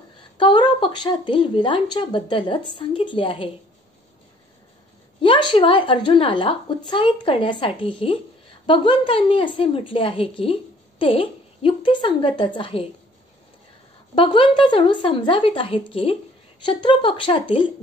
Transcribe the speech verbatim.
कौरव पक्षातील वीरांच्या बद्दलच सांगितले आहे. याशिवाय अर्जुनाला उत्साहित करण्यासाठीही भगवंतांनी असे म्हटले आहे की ते युक्तिसंगतच आहे. भगवंत जणू समजावित आहेत की शत्रू पक्षातील